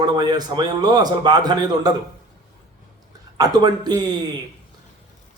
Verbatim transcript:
అయ్యే సమయంలో అసలు బాధ అనేది ఉండదు. అటువంటి